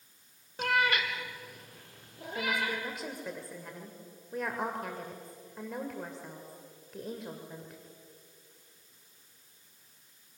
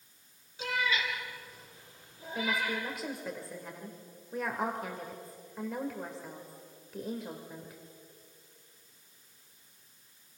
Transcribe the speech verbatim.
There must be elections for this in heaven. We are all candidates, unknown to ourselves. The angels vote.